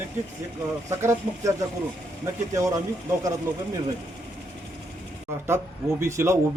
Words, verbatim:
नक्कीच एक सकारात्मक चर्चा करून नक्की त्यावर आम्ही लवकरात लवकर निर्णय घेऊ. महाराष्ट्रात ओबीसीला ओबी